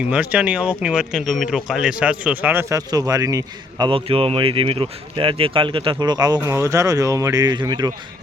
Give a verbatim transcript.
મરચાની આવકની વાત કરીએ તો મિત્રો કાલે સાતસો સાડા સાતસો ભારીની આવક જોવા મળી હતી મિત્રો. આજે કાલ કરતાં થોડોક આવકમાં વધારો જોવા મળી રહ્યો છે મિત્રો.